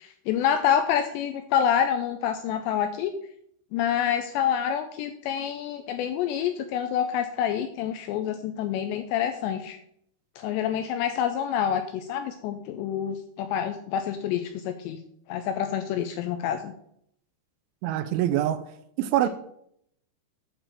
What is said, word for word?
E no Natal parece que me falaram, não passo o Natal aqui, mas falaram que tem, é bem bonito, tem uns locais para ir, tem uns shows assim também bem interessantes. Então, geralmente é mais sazonal aqui, sabe? Os, ponto- os, os passeios turísticos aqui, as atrações turísticas, no caso. Ah, que legal. E fora